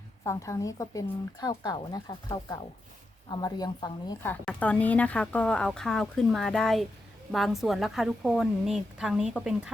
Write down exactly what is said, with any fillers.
ฝั่งทางนี้ก็เป็นข้าวเก่านะคะข้าวเก่าเอามาเรียงฝั่งนี้ค่ะตอนนี้นะคะก็เอาข้าวขึ้นมาได้บางส่วนแล้วค่ะทุกคนนี่ทางนี้ก็เป็น